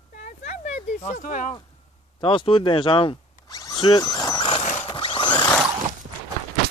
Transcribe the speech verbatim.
Tao stod den, Jean. Shoot.